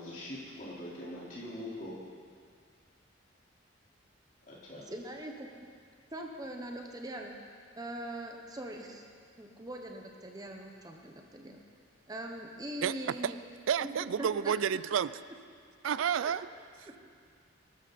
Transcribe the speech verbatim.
the shift kuondoke matimu huko acha sinariko Trump na Doctor Diallo uh sorry kumoja na Doctor Diallo Trump na Doctor Diallo um hii kumbe kumoja ni Trump